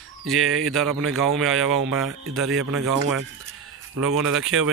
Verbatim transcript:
ये इधर अपने गांव में आया हुआ हूँ मैं। इधर ही अपने गांव है, लोगों ने रखे हुए